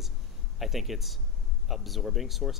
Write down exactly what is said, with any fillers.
I think it's absorbing source